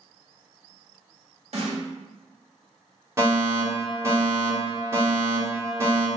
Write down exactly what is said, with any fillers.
(no speech)